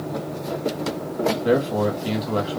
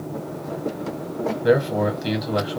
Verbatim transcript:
Therefore, the intellectual